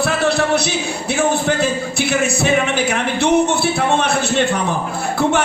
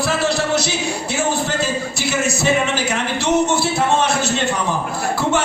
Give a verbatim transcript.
داشته باشی دیگه اون سپت تیکر سر نمیکنم. دو گفتی تمام آخرش میفهمم.